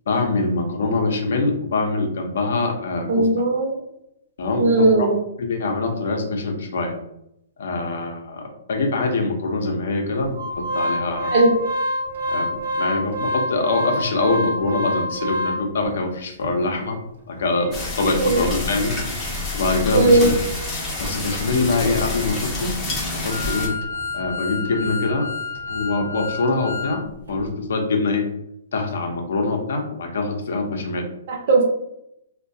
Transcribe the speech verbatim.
باعمل مكرونة بشاميل وباعمل جنبها آه، كفتة. الله. تمام، كل واحد امم. فيهم ليه عاملها بطريقة سبيشال شوية. أه بجيب عادي المكرونة زي ما هي كده، بحط عليها حلو. أه يعني بحط أو أفرش الأول مكرونة بعد ما تتسلق ونشوف بتاع، بعد كده بفرش فوق اللحمة، بعد كده طبقة مكرونة تاني، بعد كده بس امم. بس البشاميل بقى إيه قبل ما أحطه، بحط إيه، أه بجيب جبنة كده وببشرها وبتاع، وأرش شوية جبنة إيه تحت على المكرونة وبتاع، وبعد كده أحط فيها البشاميل. تحته.